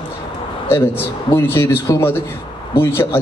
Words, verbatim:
Evet, bu ülkeyi biz kurmadık. Bu ülke